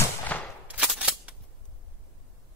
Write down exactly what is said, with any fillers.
(no speech)